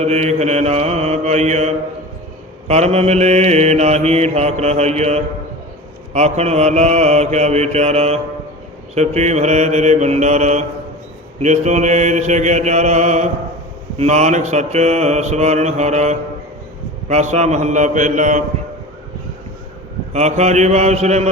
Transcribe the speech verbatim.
ਦੇਖਨ ਨਾ ਪਾਈਆ, ਕਰਮ ਮਿਲੇ ਨਾਹੀ ਠਾਕ ਰਹਾਈਆ। ਆਖਣ ਵਾਲਾ ਕਿਆ ਵਿਚਾਰਾ, ਸੱਚੀ ਭਰੇ ਤੇਰੇ ਭੰਡਾਰਾ। ਜਿਸ ਤੋਂ ਦੇ ਦਿਸੇ ਗਿਆ ਚਾਰਾ, ਨਾਨਕ ਸੱਚ ਸਵਾਰਨ ਹਾਰਾ। ਆਸਾ ਮਹੱਲਾ ਪਹਿਲਾ। ਆਖਾ ਜੀ ਵਾਸਰੇ